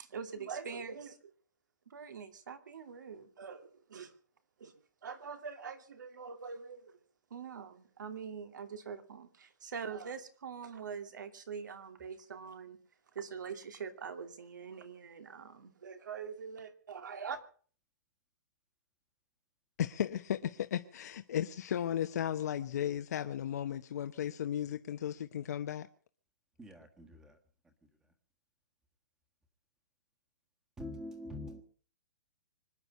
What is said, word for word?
It was an experience. Brittany, stop being rude. Uh, I thought I asked you, do you want to play music? No, I mean, I just read a poem. So uh, this poem was actually um, based on this relationship I was in, and um. That crazy nigga. It's showing. It sounds like Jay's having a moment. You want to play some music until she can come back? Yeah, I can do that. I can do that.